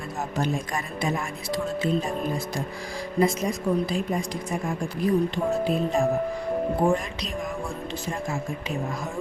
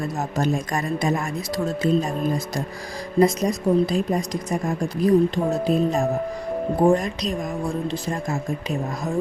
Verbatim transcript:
वापरलं आहे, कारण त्याला आधीच थोडं तेल लागलेलं असतं. नसल्यास कोणताही प्लास्टिकचा कागद घेऊन थोडं तेल लावा, गोळा ठेवा, वरून दुसरा कागद ठेवा. हळू